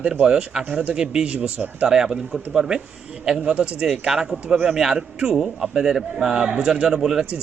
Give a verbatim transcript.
তাদের বয়স আঠারো থেকে বিশ বছর, তারাই আবেদন করতে পারবে। এখন কথা হচ্ছে যে কারা করতে পারবে, আমি আর একটু আপনাদের বোঝানোর জন্য বলে রাখছি।